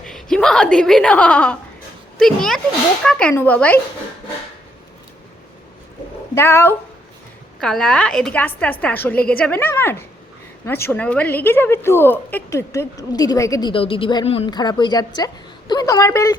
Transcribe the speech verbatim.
হিমা দিবি না, তুই নিয়ে তুই বোকা কেন বাবাই? দাও কালা, এদিকে আস্তে আস্তে আসো, লেগে যাবে না আমার আমার সোনা বাবার, লেগে যাবে তো। একটু একটু একটু দিদিভাইকে দিয়ে দাও, দিদিভাইয়ের মন খারাপ হয়ে যাচ্ছে। তুমি তোমার বেল্ট